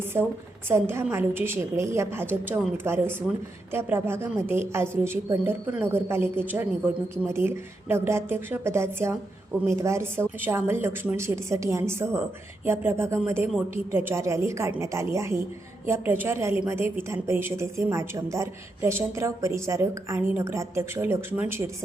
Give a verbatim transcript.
सौ संध्या मालोजी शेगडे या भाजपच्या उमेदवार असून त्या प्रभागामध्ये आज रोजी पंढरपूर नगरपालिकेच्या निवडणुकीमधील नगराध्यक्षपदाच्या उमेदवार सौ श्यामल लक्ष्मण शिरसट यांसह या प्रभागामध्ये मोठी प्रचार रॅली काढण्यात आली आहे। या प्रचार रॅलीमध्ये विधान परिषदेचे माजी आमदार प्रशांतराव परिचारक आणि नगराध्यक्ष लक्ष्मण शिरसट